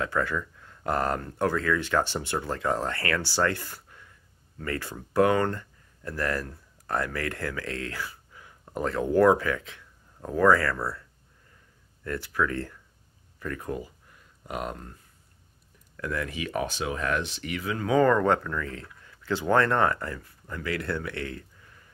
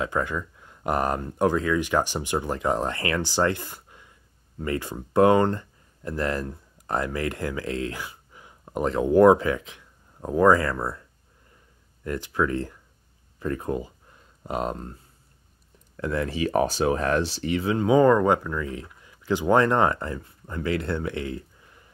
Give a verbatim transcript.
pressure. Um, over here, he's got some sort of like a, a hand scythe made from bone. And then I made him a, like a war pick, a war hammer. It's pretty, pretty cool. Um, and then he also has even more weaponry, because why not? I, I made him a